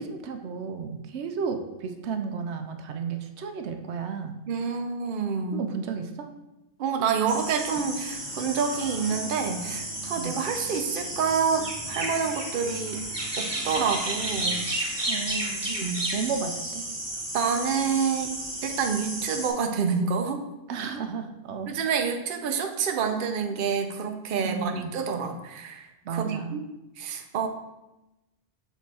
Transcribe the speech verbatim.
타고 계속 비슷한 거나 아마 다른 게 추천이 될 거야. 한번 본 음. 적 있어? 어, 나 여러 개 좀 본 적이 있는데, 다 내가 할 수 있을까? 할 만한 것들이 없더라고. 어, 음. 뭐 뭐 봤는데? 나는 일단 유튜버가 되는 거. 어, 요즘에 유튜브 쇼츠 만드는 게 그렇게 많이 음, 뜨더라. 그리고, 맞아. 어,